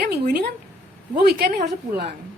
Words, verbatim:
Ya minggu ini kan gue weekend nih harusnya pulang.